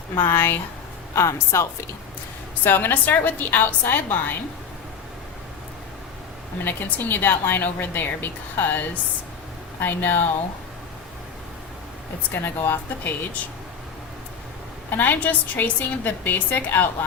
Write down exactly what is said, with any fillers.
my um, selfie. So I'm going to start with the outside line. I'm going to continue that line over there because I know it's going to go off the page. And I'm just tracing the basic outline